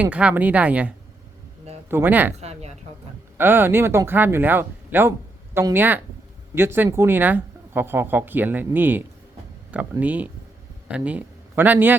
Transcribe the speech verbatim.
ข้ามอันนี้ได้ไงถูกไหมเนี่ยข้ามยาวเท่ากันเออนี่มันตรงข้ามอยู่แล้วแล้วตรงเนี้ยยึดเส้นคู่นี้นะขอขอขอเขียนเลยนี่กับอันนี้อันนี้เพราะนั้นเนี้ย